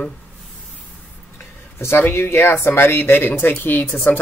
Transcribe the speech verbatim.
For some of you, yeah, somebody, they didn't take heed to some